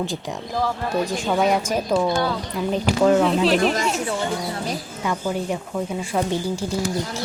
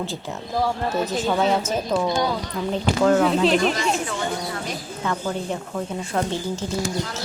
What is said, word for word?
যেতে হবে। তো এই যে সবাই আছে, তো আমরা একটু পরে রওনা দেবো। তারপরে দেখো এখানে সব বিল্ডিং টিডিং দেখি।